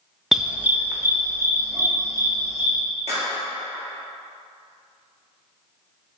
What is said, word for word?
(no speech)